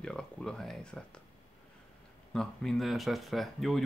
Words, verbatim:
alakul a helyzet. Na, minden esetre gyógyulj!